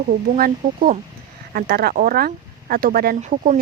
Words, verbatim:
hubungan hukum antara orang atau badan hukum